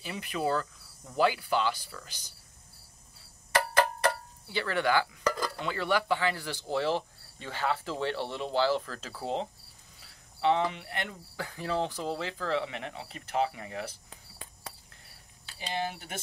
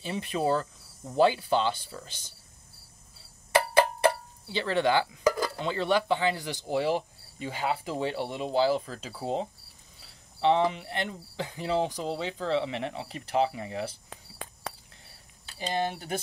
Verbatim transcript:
impure white phosphorus. Get rid of that. And what you're left behind is this oil. You have to wait a little while for it to cool. Um, and, you know, so we'll wait for a minute. I'll keep talking, I guess. And this